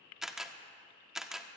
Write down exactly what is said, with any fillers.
(no speech)